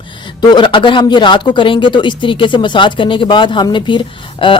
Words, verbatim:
तो अगर हम ये रात को करेंगे तो इस तरीके से मसाज करने के बाद हमने फिर